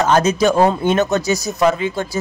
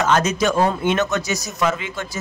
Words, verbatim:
ఆదిత్య ఓం ఈయనకు వచ్చేసి for week వచ్చేసి